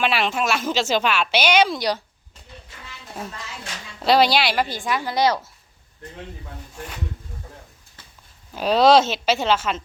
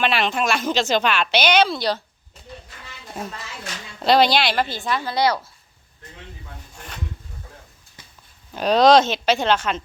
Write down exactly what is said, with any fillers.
มานั่งทางหลังกับเสื้อผ้าเต็มอยู่แล้วว่าง่ายมาผีซะมาแล้วเออเห็ดไปเถอะละขัน